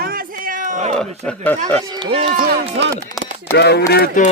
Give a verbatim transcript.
안녕하세요. 오선선. 자, 우리 또